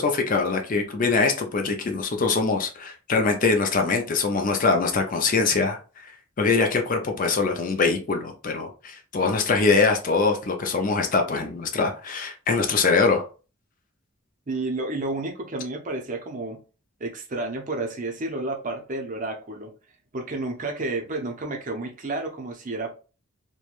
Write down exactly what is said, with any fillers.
filosófica, ¿verdad? Que viene a esto, pues, de que nosotros somos realmente nuestra mente, somos nuestra, nuestra conciencia. Yo diría que el cuerpo, pues, solo es un vehículo, pero todas nuestras ideas, todo lo que somos está, pues, en nuestra, en nuestro cerebro. Y lo, y lo único que a mí me parecía como extraño, por así decirlo, es la parte del oráculo, porque nunca quedé, pues nunca me quedó muy claro como si era